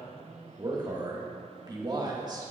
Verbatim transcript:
work hard, be wise.